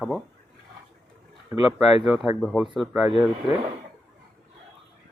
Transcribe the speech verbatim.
খাবো। এগুলো প্রাইসও থাকবে হোলসেল প্রাইজের ভিতরে।